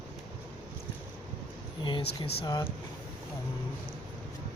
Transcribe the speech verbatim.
ये इसके साथ हम